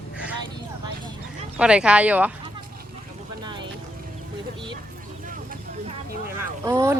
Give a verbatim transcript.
พอได้ขายอยู่วะโอ้